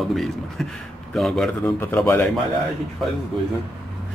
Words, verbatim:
do mês, mano. Então agora tá dando pra trabalhar e malhar, a gente faz os dois, né?